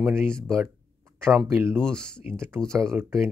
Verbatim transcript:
primaries, but Trump will lose in the two thousand twenty